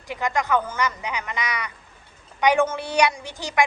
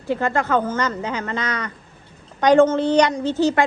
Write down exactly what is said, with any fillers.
ที่เขาจะเข้าห้องน้ำได้ให้มานาไปโรงเรียนวิธีไป